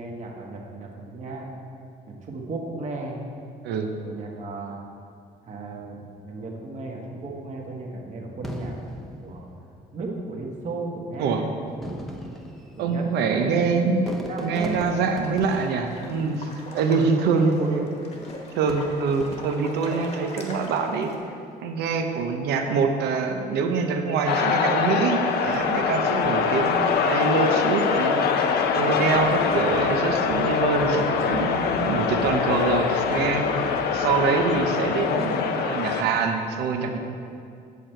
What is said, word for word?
nghe nhạc là nhạc nhạc Nga, nhạc Trung Quốc cũng nghe, ừ. rồi nhạc à, nhạc Nhật cũng nghe, nhạc Trung Quốc cũng nghe, tôi nghe cả nghe cả quân nhạc của Đức, của Liên Xô cũng nghe. Ủa? Ông Nhật phải nghe nghe đa dạng mới lạ nhỉ? Ừ. Tại vì thường thường thường thường thì tôi thấy các bạn bạn ấy nghe của nhạc một à, nếu nghe nhạc ngoài là nghe nhạc Mỹ, cái ca sĩ nổi tiếng nghệ sĩ Adele từ toàn cầu rồi nghe, sau đấy thì sẽ đến nhạc Hàn, rồi nhạc